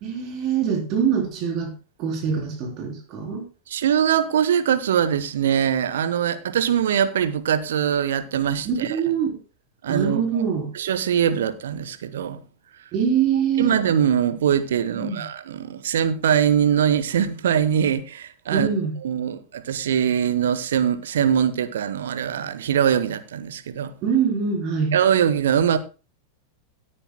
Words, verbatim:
ええ、じゃあどんな中学校生活だったんですか？中学校生活はですね、あの、私もやっぱり部活やってまうーして、ん、あの、なるほど。私は水泳部だったんですけど、今ええ、でも覚えているのが、うん、あの、先輩にのに、先輩に、あうん、の、私の専、専門っていうか、あの、あれは平泳ぎだったんですけど、うん、うん、はい。平泳ぎがうま